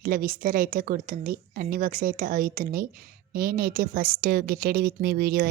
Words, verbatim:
ఇలా విస్తర్ అయితే కుడుతుంది. అన్ని వర్క్స్ అయితే అవుతున్నాయి. నేనైతే first get ready with me video